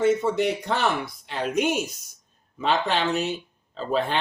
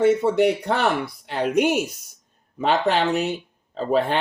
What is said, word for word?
Faithful day comes, at least my family will have